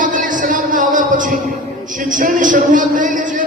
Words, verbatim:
સલામના આવ્યા પછી શિક્ષણની શરૂઆત થયેલી છે.